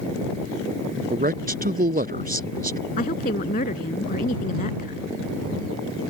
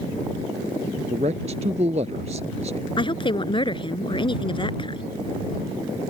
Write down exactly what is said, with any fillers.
Correct to the letter, Celestra. I hope they won't murder him or anything of that kind.